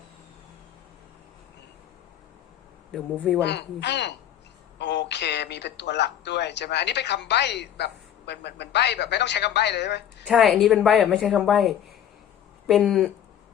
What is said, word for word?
The Movie One Piece โอเคมีเป็นตัวหลักด้วยใช่ไหมอันนี้เป็นคำใบ้แบบเหมือนเหมือนเหมือนใบ้แบบไม่ต้องใช้คำใบ้เลยใช่ไหมใช่อันนี้เป็นใบ้แบบไม่ใช้คำใบ้เป็น